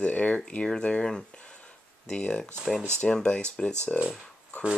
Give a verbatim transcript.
the ear, ear there and the uh, expanded stem base, but it's a uh,